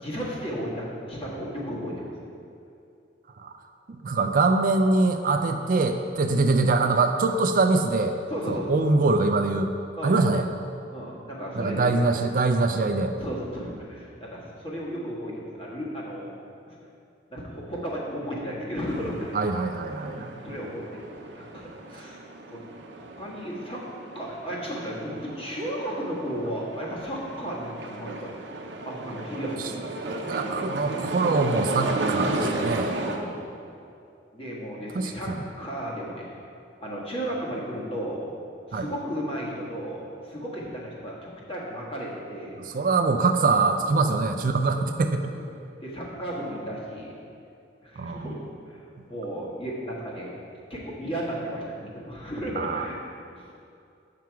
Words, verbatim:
自殺で終えたしたのをよく覚えてます。そうか、顔面に当てて、てててててて、なんかちょっとしたミスで、オウンゴールが今で言う、ありましたね。なんか大事なし、大事な試合で。そうそうそう。なんかそれをよく覚えてます。あの、あのなんか他は覚えてないですけど。はいはいはいはい。それを覚えて他にサッカー、あれちょっと待って、中学の頃は、あれはサッカーの時もあれば、あ、なんか中学の頃もサッカーでしたね。でもね、サッカーでもね、あの中学まで来ると、すごく上手い人と、すごく下手な人が極端に分かれてて、それはもう格差つきますよね、中学なんて。で、サッカー部にいたし、もう、なんかね、結構嫌になってましたね。